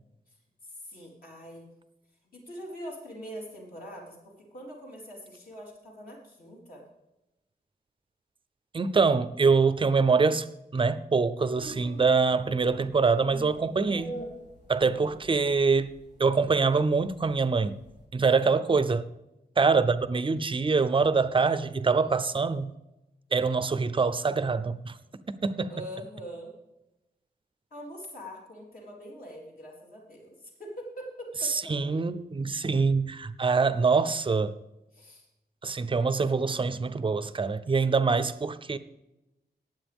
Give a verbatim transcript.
Sim, ai. E tu já viu as primeiras temporadas? Porque quando eu comecei a assistir, eu acho que tava na quinta. Então, eu tenho memórias, né, poucas assim da primeira temporada, mas eu acompanhei. Até porque eu acompanhava muito com a minha mãe. Então era aquela coisa. Cara, dava meio-dia, uma hora da tarde e tava passando, era o nosso ritual sagrado. Aham. Almoçar com um tema bem leve, graças a Deus. Sim, sim. Ah, nossa, assim, tem umas evoluções muito boas, cara. E ainda mais porque